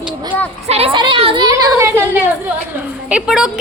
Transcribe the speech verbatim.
ఇప్పుడు